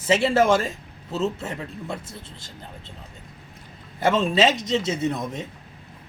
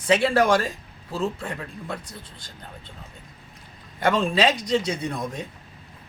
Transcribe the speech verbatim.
second আওয়ারে পুরো private ইউনিভার্সিটির solution নিয়ে আলোচনা হবে এবং নেক্সট ডে যেদিন হবে